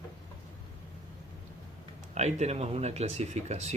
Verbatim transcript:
Ahí tenemos una clasificación